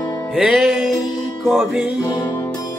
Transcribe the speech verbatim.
Ei, Kobe,